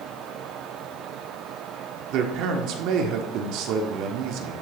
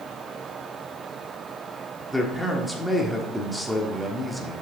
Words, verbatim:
Their parents may have been slightly uneasy.